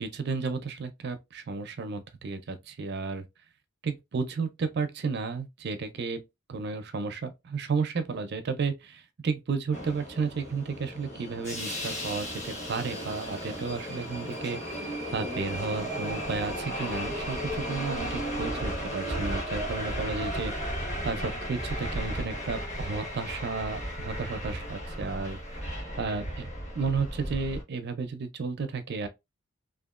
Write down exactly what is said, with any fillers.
কিছুদিন যাবত আসলে একটা সমস্যার মধ্য দিয়ে যাচ্ছি। আর ঠিক বুঝে উঠতে পারছি না যে এটাকে কোনো সমস্যা সমস্যাই বলা যায়। তবে ঠিক বুঝে উঠতে পারছি না যে এখান থেকে আসলে কিভাবে নিস্তার পাওয়া যেতে পারে বা আদতেও আসলে এখান থেকে আ বের হওয়ার কোনো উপায় আছে কিনা? সেই কিছুগুলো না ঠিক বুঝে উঠতে পারছি না। যার কারণে বলা যায় যে আ সবকিছুতে কেমন যেন একটা হতাশা, হতাশ, হতাশ লাগছে। আর আ এ মনে হচ্ছে যে এভাবে যদি চলতে থাকে